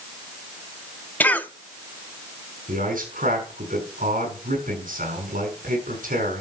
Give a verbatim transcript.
The ice cracked with an odd ripping sound like paper tearing.